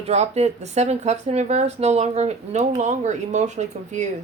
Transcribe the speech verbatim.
dropped it. The Seven Cups in reverse, no longer no longer emotionally confused.